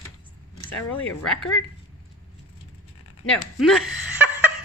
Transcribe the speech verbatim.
Is that really a record? No.